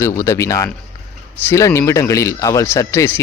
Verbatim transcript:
உதவினான். சில நிமிடங்களில் அவள் சற்றே